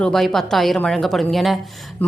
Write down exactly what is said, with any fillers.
ரூபாய் பத்தாயிரம் வழங்கப்படும் என